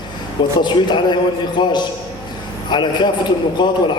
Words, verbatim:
والتصويت عليه والنقاش على كافة النقاط